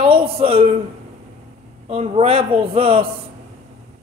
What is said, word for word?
also unravels us